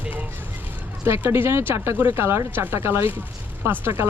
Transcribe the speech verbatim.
তো একটা ডিজাইনের চারটা করে কালার, চারটা কালারই পাঁচটা কালার